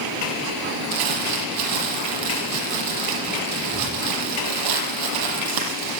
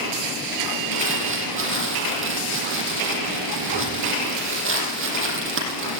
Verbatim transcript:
(no speech)